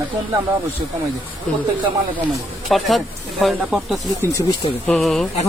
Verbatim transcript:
কমলে আমরা অবশ্যই কমাই দিই, প্রত্যেকটা মালে কমাই দিই। অর্থাৎ পটটা ছিল তিনশো বিশ টাকা, এখন